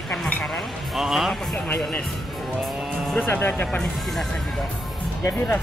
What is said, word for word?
ikan makarel uh -huh. sama pakai mayones. Wow. Terus ada Japanese kinasnya juga. Jadi